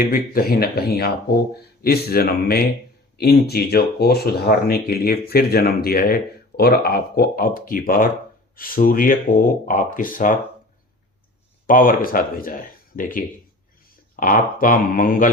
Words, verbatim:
फिर भी कहीं ना कहीं आपको इस जन्म में इन चीज़ों को सुधारने के लिए फिर जन्म दिया है और आपको अब की बार सूर्य को आपके साथ पावर के साथ भेजा है। देखिए, आपका मंगल